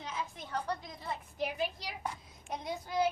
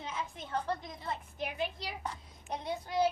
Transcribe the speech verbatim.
Can I actually help us because we're like stairs right here, and this way